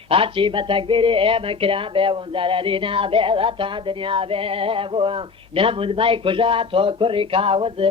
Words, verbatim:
عجيبة تكبيري مكرابي وانزلالينا بلا تادنيا بي نمود ماي كجاتو كوريكا وز